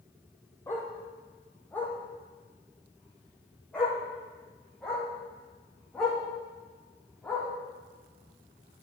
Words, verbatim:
(no speech)